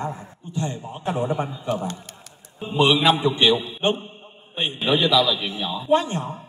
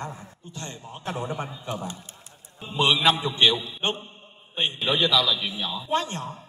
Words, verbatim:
lại. Tôi thề bỏ cá độ đá banh cờ bạc. Mượn năm mươi triệu. Đúng. Tiền đối với tao là chuyện nhỏ. Quá nhỏ.